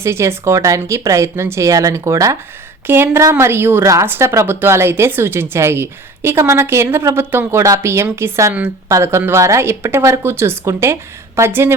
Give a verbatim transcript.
చేసుకోవడానికి ప్రయత్నం చేయాలని కూడా కేంద్ర మరియు రాష్ట్ర ప్రభుత్వాలు అయితే సూచించాయి. ఇక మన కేంద్ర ప్రభుత్వం కూడా పీఎం కిసాన్ పథకం ద్వారా ఇప్పటి వరకు చూసుకుంటే పద్దెనిమిది